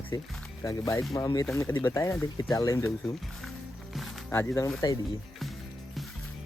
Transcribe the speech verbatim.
છે, કારણ કે બાઇકમાં અમે તમને કદી બતાવ્યા નથી કે ચાલ લઈને જઉં છું, આજે તમે બતાવી દઈએ.